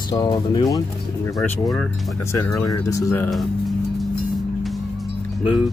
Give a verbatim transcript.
Install the new one in reverse order. Like I said earlier, this is a Moog